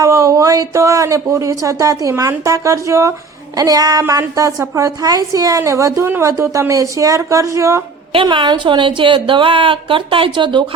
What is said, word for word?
હોય તો અને પૂરી શ્રદ્ધાથી માનતા કરજો અને આ માનતા સફળ થાય છે અને વધુ ને વધુ તમે શેર કરજો એ માણસોને જે દવા કરતા જો દુખા